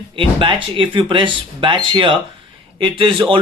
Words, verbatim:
In batch, if you press batch here, it is already